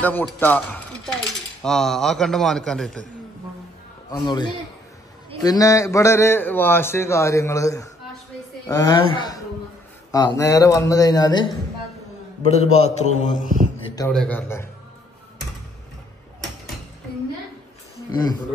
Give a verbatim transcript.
മുട്ട ആ ആ കണ്ട മാനക്കാൻ്റെ ഇട്ട് വന്നോളി. പിന്നെ ഇവിടെ ഒരു വാഷ് കാര്യങ്ങള് ആ നേരെ വന്നു കഴിഞ്ഞാല് ഇവിടെ ഒരു ബാത്റൂം ഏറ്റവും അവിടെയൊക്കെ അല്ലേ.